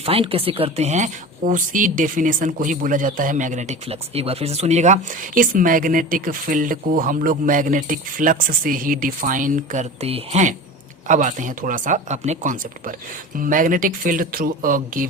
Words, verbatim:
Define कैसे करते हैं उसी डेफिनेशन को ही बोला जाता है मैग्नेटिक फ्लक्स। एक बार फिर से सुनिएगा, इस मैग्नेटिक फील्ड को हम लोग मैग्नेटिक फ्लक्स से ही डिफाइन करते हैं। अब आते हैं थोड़ा सा अपने कॉन्सेप्ट पर। Magnetic field through a given